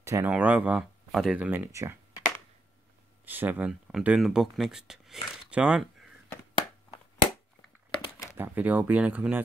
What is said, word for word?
ten or over, I do the miniature. seven. I'm doing the book next time. That video will be in a coming out.